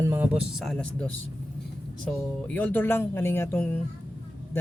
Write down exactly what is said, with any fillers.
mga boss sa alas dos. So i-order lang kani nga tong